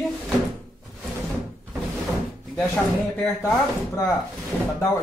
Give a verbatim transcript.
E deixar bem apertado para dar